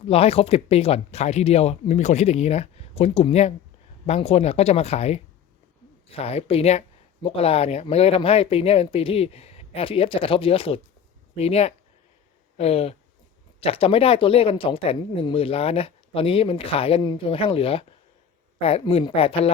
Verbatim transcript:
เราให้ครบสิบปีก่อนขายทีเดียวมันมีคนคิดอย่างนี้นะคนกลุ่มเนี้ยบางคนอ่ะก็จะมาขายขายปีเนี้ยมกราเนี่ยมันเลยทำให้ปีนี้เป็นปีที่ แอล ที เอฟ จะกระทบเยอะสุดปีเนี้ยเออจากจะไม่ได้ตัวเลขกันสองแสนหนึ่งหมื่นล้านนะตอนนี้มันขายกันจนกระทั่งเหลือแปดหมื่นแปดพันล้าน